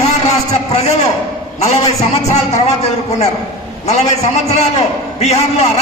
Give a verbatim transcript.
రాష్ట్ర ప్రజలు నలభై సంవత్సరాల తర్వాత ఎదుర్కొన్నారు. నలభై సంవత్సరాలు బీహార్లో